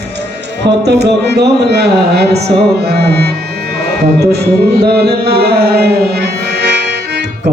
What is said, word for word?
কত গম গমলার সোনা কত সুন্দর না